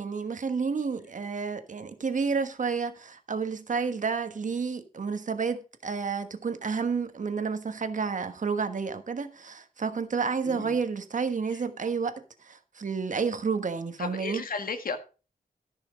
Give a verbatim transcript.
يعني مخلّيني آآ يعني كبيرة شوية أو الstyle ده ليه مناسبات آآ تكون أهم من إن أنا مثلًا خارجة خروجة عادية أو كده، فكنت بقى عايزة إمم. أغيّر الstyle يناسب أي وقت في ال أي خروجة يعني طب إيه اللي فاهماني؟ خلّاكِ